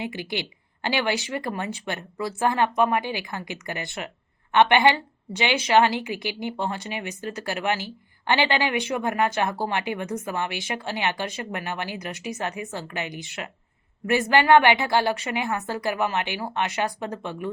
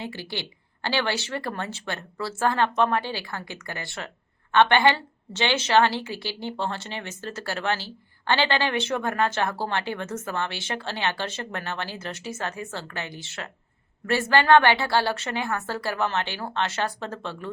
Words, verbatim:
Cricket અને વૈશ્વિક મંચ પર પ્રોત્સાહન આપવા માટે રેખાંકિત કરે છે. આ પહેલ જય શાહની ક્રિકેટની પહોંચને વિસ્તૃત કરવાની અને તેને વિશ્વભરના ચાહકો માટે વધુ સમાવેશક અને આકર્ષક બનાવવાની દ્રષ્ટિ સાથે સંકળાયેલી છે. બ્રિસ્બેનમાં બેઠક આ લક્ષ્યને હાંસલ કરવા માટેનું આશાસ્પદ પગલું